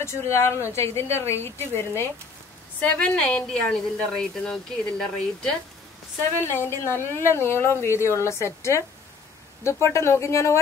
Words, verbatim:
ചുരിദാറെന്ന് വെച്ചാൽ ഇതിന്റെ റേറ്റ് വരുന്നേ സെവൻ നയൻറ്റി ആണ്. ഇതിന്റെ റേറ്റ് നോക്കി, ഇതിന്റെ റേറ്റ് സെവൻ നയൻറ്റി. നല്ല നീളവും വീതിയുള്ള സെറ്റ്. ദുപ്പട്ട നോക്കി ഞാൻ